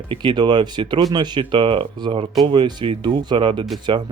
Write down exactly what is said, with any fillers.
який долає всі труднощі та загартовує свій дух заради досягнення